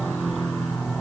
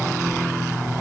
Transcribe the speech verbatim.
(no speech)